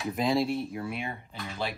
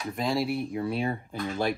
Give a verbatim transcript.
your vanity, your mirror, and your light